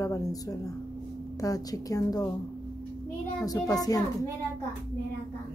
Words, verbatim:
Valenzuela está chequeando mira, a su mira paciente. Acá, mira acá, mira acá.